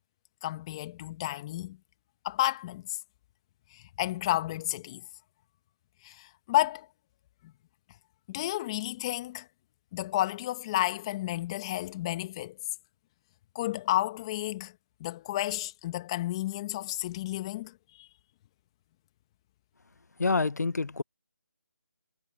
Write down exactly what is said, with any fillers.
compared to tiny apartments and crowded cities. But do you really think the quality of life and mental health benefits could outweigh the question, the convenience of city living? Yeah, I think it could.